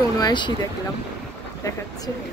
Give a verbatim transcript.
উনআশি দেখলাম দেখাচ্ছে।